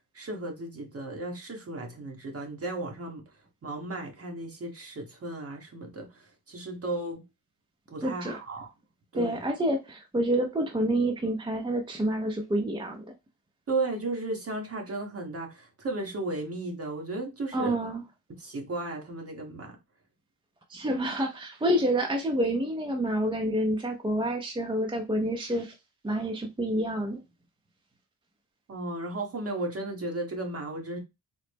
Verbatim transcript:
适合自己的，要试出来才能知道。你在网上盲买看那些尺寸啊什么的，其实都不太不准。好。对，对而且我觉得不同的一品牌，它的尺码都是不一样的。对，就是相差真的很大，特别是维密的，我觉得就是哦，很奇怪啊，他们那个码。是吧？我也觉得，而且维密那个码，我感觉你在国外试和在国内试码也是不一样的。哦，然后后面我真的觉得这个码，我真